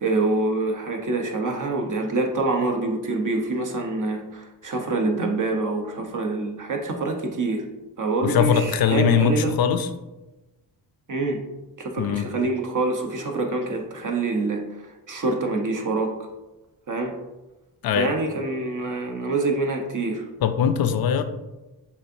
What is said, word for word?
آه، وحاجة كده شبهها، وهتلاقي طبعا نار دي بتطير بيه، وفي مثلا آه، شفرة للدبابة أو شفرة للحاجات، شفرات كتير، فبرضه دي وشفرة مش تخليه ما حاجة يموتش خالدة. خالص. مم. شفرة كانت مم. تخليه يموت خالص، وفي شفرة كمان كانت تخلي ال- الشرطة ما تجيش وراك، فاهم؟ أيوة. فيعني كان آه، نماذج منها كتير. طب وأنت صغير